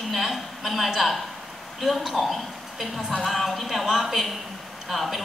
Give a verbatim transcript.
นะมันมาจากเรื่องของเป็นภาษาลาวที่แปลว่าเป็นเป็น